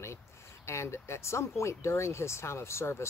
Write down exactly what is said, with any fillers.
And at some point during his time of service,